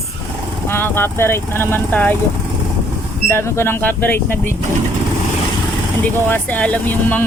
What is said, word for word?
Makaka-copyright na naman tayo. Ang dami ko ng copyright na video. Hindi ko kasi alam yung mga